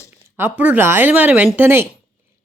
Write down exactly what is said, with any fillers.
అప్పుడు రాయలవారు వెంటనే